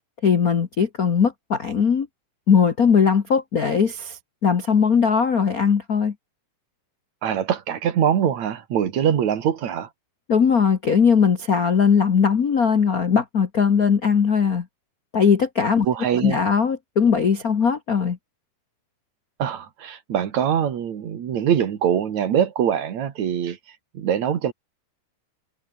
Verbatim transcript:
Thì mình chỉ cần mất khoảng mười tới mười lăm phút để s làm xong món đó rồi ăn thôi. À, là tất cả các món luôn hả? mười cho đến mười lăm phút thôi hả? Đúng rồi, kiểu như, mình xào lên, làm nóng lên rồi bắt nồi cơm lên ăn thôi à. Tại vì tất cả mọi Ồ, thứ hay mình ha! đã chuẩn bị xong hết rồi. Ờ, bạn có, ưm, những cái dụng cụ nhà bếp của bạn á thì để nấu cho